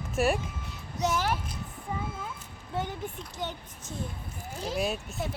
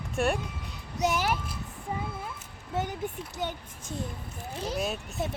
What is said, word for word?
Ve sonra böyle bisiklet çiğindi. Evet, bisiklet.